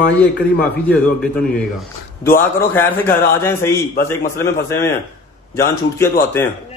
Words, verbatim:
हाँ ये एक माफी दे दो, आगे तो नहीं होगा। दुआ करो खैर से घर आ जाएं सही, बस एक मसले में फंसे हुए हैं, जान छूटती है तो आते हैं।